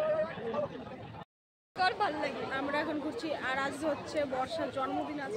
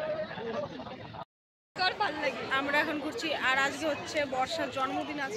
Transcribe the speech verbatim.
আমরা এখন ঘুরছি আর আজকে হচ্ছে বর্ষার জন্মদিন আছে।